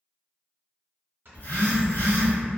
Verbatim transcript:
(no speech)